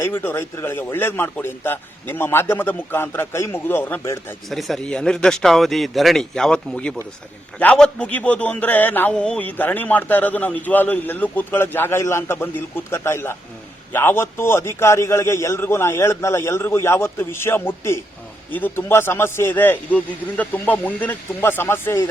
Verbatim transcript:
ದಯವಿಟ್ಟು ರೈತರುಗಳಿಗೆ ಒಳ್ಳೇದು ಮಾಡಿಕೊಡಿ ಅಂತ ನಿಮ್ಮ ಮಾಧ್ಯಮದ ಮುಖಾಂತರ ಕೈ ಮುಗಿದು ಅವ್ರನ್ನ ಬೇಡ್ತಾ ಇದ್ದೀವಿ. ಸರಿ ಸರ್, ಈ ಅನಿರ್ದಿಷ್ಟಾವಧಿ ಧರಣಿ ಯಾವತ್ತು ಮುಗಿಬಹುದು ಸರ್? ಯಾವತ್ತು ಮುಗಿಬಹುದು ಅಂದ್ರೆ ನಾವು ಈ ಧರಣಿ ಮಾಡ್ತಾ ಇರೋದು ನಾವು ನಿಜವಾಗ್ಲೂ ಇಲ್ಲೆಲ್ಲೂ ಕೂತ್ಕೊಳ್ಳೋಕೆ ಜಾಗ ಇಲ್ಲ ಅಂತ ಬಂದು ಇಲ್ಲಿ ಕೂತ್ಕೊತಾ ಇಲ್ಲ. ಯಾವತ್ತು ಅಧಿಕಾರಿಗಳಿಗೆ ಎಲ್ರಿಗೂ ನಾ ಹೇಳದ್ನಲ್ಲ, ಎಲ್ರಿಗೂ ಯಾವತ್ತು ವಿಷಯ ಮುಟ್ಟಿ ಇದು ತುಂಬಾ ಸಮಸ್ಯೆ ಇದೆ, ಇದು ಇದರಿಂದ ತುಂಬಾ ಮುಂದಿನ ತುಂಬಾ ಸಮಸ್ಯೆ ಇದೆ.